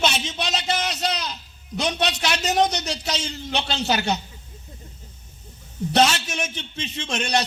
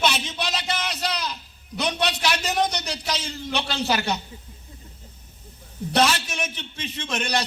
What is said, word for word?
भाजीपाला काय असा दोन पाच काढले नव्हते देत काही लोकांसारखा, दहा किलोची पिशवी भरेल